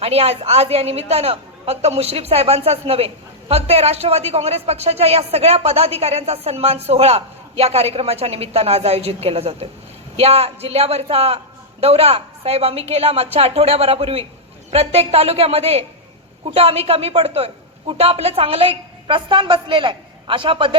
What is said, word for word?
आणि आज आज या निमित्तानं फक्त मुश्रीफ साहेबांचाच नव्हे, फक्त राष्ट्रवादी काँग्रेस पक्षाच्या या सगळ्या पदाधिकाऱ्यांचा सन्मान सोहळा या कार्यक्रमाच्या निमित्तानं आज आयोजित केला जातोय। या जिल्ह्यावरचा दौरा साहेब आम्ही केला मागच्या आठवड्याभरापूर्वी। प्रत्येक तालुक्यामध्ये कुठं आम्ही कमी पडतोय, कुठं आपलं चांगलं एक प्रस्थान बसलेलं आहे, अशा पद्धतीने